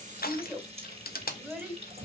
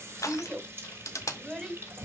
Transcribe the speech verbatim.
Here we go. You ready?